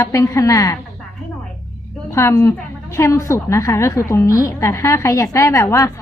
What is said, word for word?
เป็นขนาดความเข้มสุดนะคะก็คือตรงนี้แต่ถ้าใครอยากได้แบบว่า